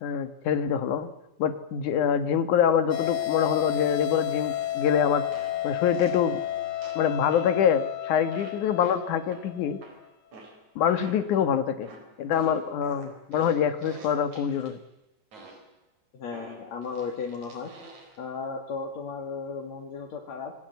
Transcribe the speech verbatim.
আ ছেড়ে দিতে হলো। বাট জি আ জিম করে আমার যতটুকু মনে হলো যে রেগুলার জিম গেলে আমার মানে শরীরটা একটু মানে ভালো থাকে। শারীরিক দিক থেকে ভালো থাকে ঠিকই, মানসিক দিক থেকেও ভালো থাকে। এটা আমার আ মনে হয় যে এক্সারসাইজ করাটা খুবই জরুরি। হ্যাঁ, আমারও এটাই মনে হয়। আ তো তোমার মন যেহেতু খারাপ